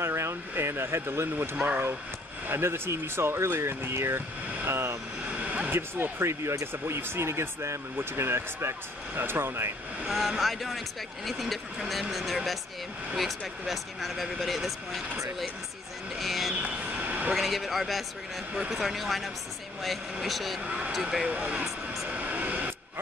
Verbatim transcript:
around and uh, head to Lindenwood tomorrow. Another team you saw earlier in the year. Um, give us a little preview, I guess, of what you've seen against them and what you're going to expect uh, tomorrow night. Um, I don't expect anything different from them than their best game. We expect the best game out of everybody at this point, right. So late in the season, and we're going to give it our best. We're going to work with our new lineups the same way, and we should do very well against them. So.